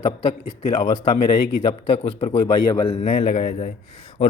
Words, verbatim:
तब तक स्थिर अवस्था में रहेगी जब तक उस पर कोई बाह्य बल न लगाया जाए। और